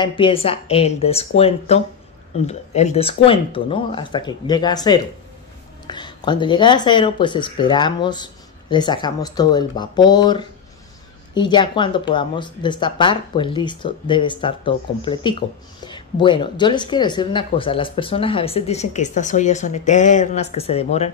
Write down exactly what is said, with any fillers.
empieza el descuento, el descuento, ¿no? Hasta que llega a cero. Cuando llega a cero, pues esperamos, le sacamos todo el vapor y ya cuando podamos destapar, pues listo, debe estar todo completico. Bueno, yo les quiero decir una cosa, las personas a veces dicen que estas ollas son eternas, que se demoran.